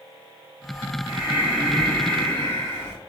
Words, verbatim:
(no speech)